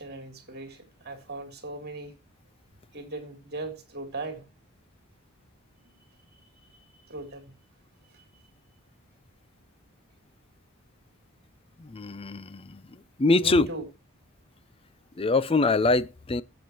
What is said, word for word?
and inspiration. I found so many hidden gems through time, through them. Me Me too. too. They often highlight things.